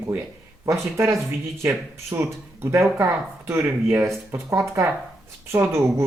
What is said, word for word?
Dziękuję. Właśnie teraz widzicie przód pudełka, w którym jest podkładka. Z przodu